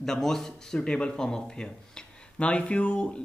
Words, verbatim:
the most suitable form of hair. Now if you